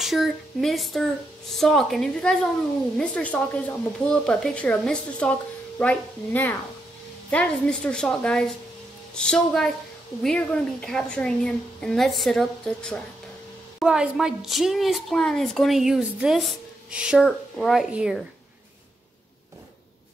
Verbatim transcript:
capture Mister Sock. And if you guys don't know who Mister Sock is, I'm going to pull up a picture of Mister Sock right now. That is Mister Sock, guys. So, guys, we are going to be capturing him, and let's set up the trap. Guys, my genius plan is going to use this shirt right here.